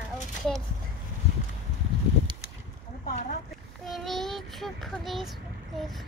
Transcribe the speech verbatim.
Okay. We need to police this.